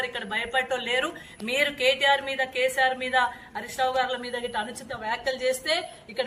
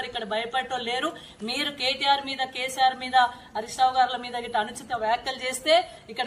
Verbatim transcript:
ఇక్కడ భయపడటం లేరు. మీరు కేటీఆర్ మీద కేసీఆర్ మీద హరీష్ రావు గారుల మీద అనుచిత వ్యాఖ్యలు చేస్తే ఇక్కడ